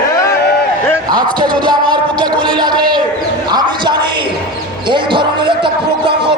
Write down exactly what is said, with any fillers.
আজকে যদি আমার বুকে গুলি লাগে, আমি জানি এই ধরনের একটা প্রোগ্রাম